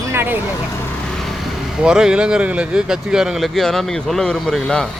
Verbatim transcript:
முன்னாடியே இல்லைங்க. வர இளைஞர்களுக்கு கட்சிக்காரங்களுக்கு அதனால் நீங்கள் சொல்ல விரும்புகிறீங்களா?